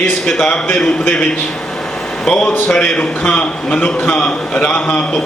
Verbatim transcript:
ਇਸ ਕਿਤਾਬ ਦੇ ਰੂਪ ਦੇ ਵਿੱਚ ਬਹੁਤ ਸਾਰੇ ਰੁੱਖਾਂ, ਮਨੁੱਖਾਂ, ਰਾਹਾਂ